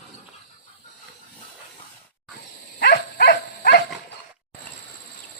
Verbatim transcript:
(no speech)